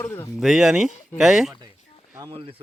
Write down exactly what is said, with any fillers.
दही आणि काय